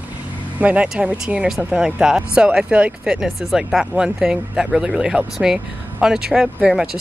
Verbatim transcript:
my nighttime routine or something like that. So I feel like fitness is like that one thing that really, really helps me on a trip. Very much a